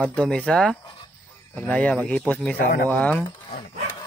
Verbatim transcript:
Adto mi sa Pagnaya, maghipos mi sa mo ang